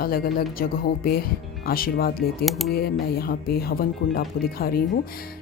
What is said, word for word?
अलग अलग जगहों पे आशीर्वाद लेते हुए मैं यहाँ पे हवन कुंड आपको दिखा रही हूँ।